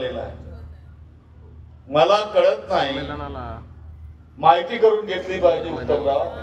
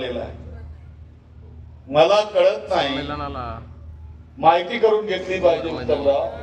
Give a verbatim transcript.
मला कळत नाही, माहिती करून घेतली पाहिजे उत्तरला।